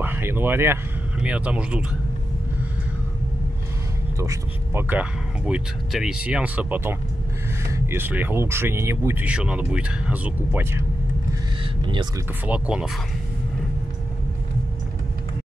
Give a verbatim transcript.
января меня там ждут. То, что пока будет три сеанса, потом, если улучшений не будет, еще надо будет закупать несколько флаконов.